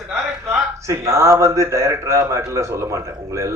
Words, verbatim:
சரி, நான் வந்து டைரக்டரா மேட்டர்ல சொல்ல மாட்டேன். உங்களை